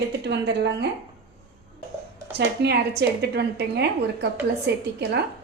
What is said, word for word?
எடுத்துட்டு வந்துடலாங்க. சட்னி அரைச்சி எடுத்துகிட்டு வந்துட்டேங்க. ஒரு கப்பில் சேர்த்திக்கலாம்.